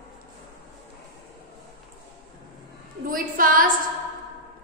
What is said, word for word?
Do it fast.